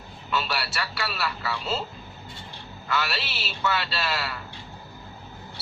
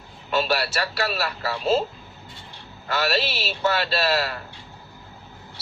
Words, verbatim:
membacakanlah kamu alaihi pada